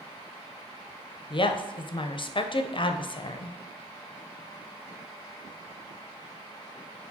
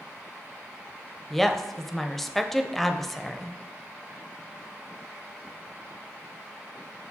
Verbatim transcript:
Yes, it's my respected adversary.